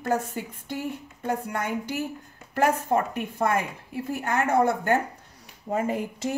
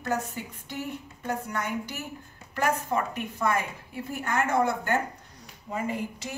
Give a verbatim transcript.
plus sixty plus ninety plus forty-five. If we add all of them, one hundred eighty